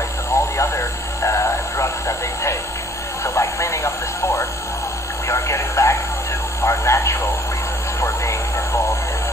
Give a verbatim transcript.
and all the other uh, drugs that they take. So by cleaning up the sport, we are getting back to our natural reasons for being involved in